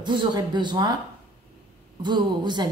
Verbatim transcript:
vous aurez besoin, vous, vous allez